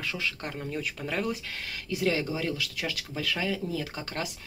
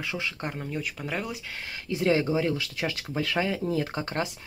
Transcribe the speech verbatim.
Хорошо, шикарно, мне очень понравилось. И зря я говорила, что чашечка большая. Нет, как раз